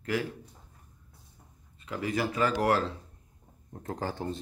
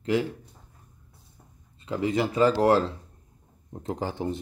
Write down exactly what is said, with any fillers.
Ok? Acabei de entrar agora. Aqui o cartãozinho.